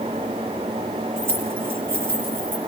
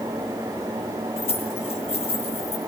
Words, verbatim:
(no speech)